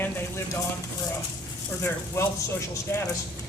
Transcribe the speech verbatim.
And they lived on for, uh, for their wealth, social status.